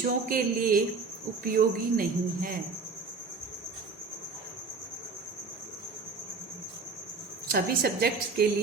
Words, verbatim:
बच्चों के लिए उपयोगी नहीं है। सभी सब्जेक्ट्स के लिए